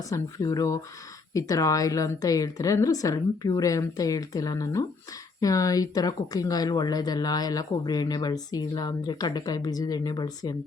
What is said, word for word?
ಸನ್ಫ್ಯೂರೋ ಈ ಥರ ಆಯಿಲ್ ಅಂತ ಹೇಳ್ತಾರೆ, ಅಂದರೆ ಸನ್ ಪ್ಯೂರೇ ಅಂತ ಹೇಳ್ತಿಲ್ಲ ನಾನು. ಈ ಥರ ಕುಕ್ಕಿಂಗ್ ಆಯಿಲ್ ಒಳ್ಳೆಯದಲ್ಲ, ಎಲ್ಲ ಕೊಬ್ಬರಿ ಎಣ್ಣೆ ಬಳಸಿ ಇಲ್ಲ ಅಂದರೆ ಕಡಲೆಕಾಯಿ ಬೀಜದ ಎಣ್ಣೆ ಬಳಸಿ ಅಂತ